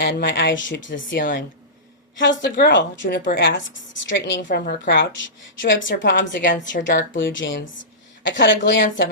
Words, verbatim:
and my eyes shoot to the ceiling. "How's the girl?" Juniper asks, straightening from her crouch. She wipes her palms against her dark blue jeans. I caught a glance at